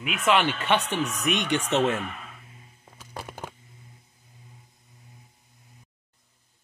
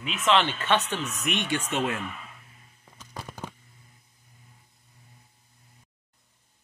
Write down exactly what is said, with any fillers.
Nissan Custom Z gets the win.